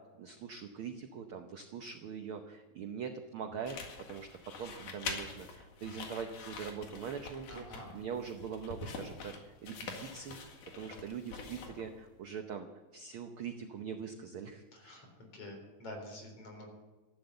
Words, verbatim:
слушаю критику, там, выслушиваю ее, и мне это помогает, потому что потом, когда мне нужно презентовать какую-то работу менеджменту, у меня уже было много, скажем так, репетиций, потому что люди в Твиттере уже там всю критику мне высказали. Окей, да, это действительно много.